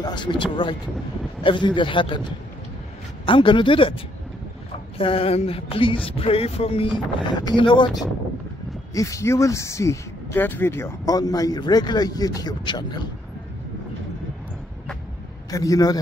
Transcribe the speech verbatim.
asked me to write everything that happened. I'm gonna do that. And please pray for me. You know what? If you will see that video on my regular YouTube channel, then you know that